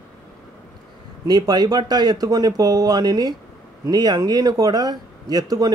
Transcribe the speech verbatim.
నీ పైబట్ట ఎత్తుకొని పోవు వానిని నీ అంగీని కూడా ఎత్తుకొని